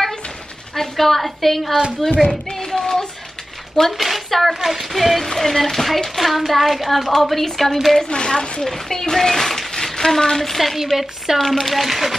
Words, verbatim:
I've got a thing of blueberry bagels, one thing of Sour Patch Kids, and then a five pound bag of Albanese gummy bears, my absolute favorite. My mom sent me with some Red Tip